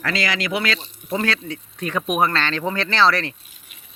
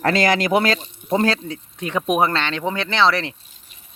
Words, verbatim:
อันนี้อันนี้ผมเฮ็ดผมเฮ็ดที่กระปูข้างหน้านี่ผมเฮ็ดแนวได้นี่